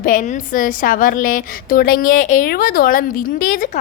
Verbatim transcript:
Benz, Chevrolet തുടങ്ങിയ എഴുപതോളം vintage